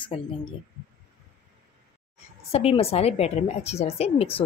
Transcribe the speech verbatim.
कर लेंगे। सभी मसाले बैटर में अच्छी तरह से मिक्स हो